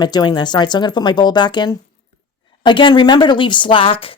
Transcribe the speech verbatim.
at doing this. All right, so I'm going to put my bowl back in. Again, remember to leave slack